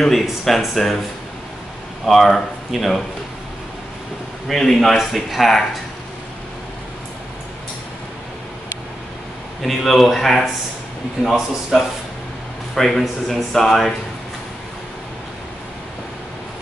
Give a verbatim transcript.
really expensive are, you know, really nicely packed. Any little hats, you can also stuff fragrances inside.